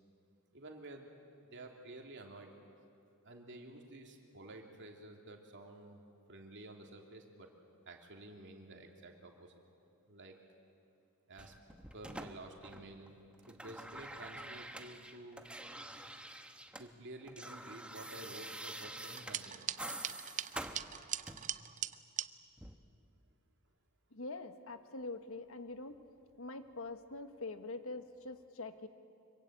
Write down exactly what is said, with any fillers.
even where they are clearly annoyed. And they use these polite phrases that sound friendly on the surface but actually mean the exact opposite. Like, as per my last email, which basically translates to you clearly didn't read what I wrote in the first sentence. Yes, absolutely. And you know, my personal favorite is just checking.